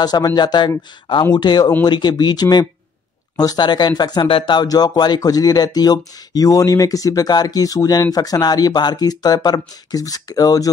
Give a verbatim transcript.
सा बन जाता है अंगूठे और उंगली के बीच में, उस तरह का इन्फेक्शन रहता हो, जौक वाली खुजली रहती हो, योनि में किसी प्रकार की सूजन इन्फेक्शन आ रही है बाहर की स्तर पर, किस जो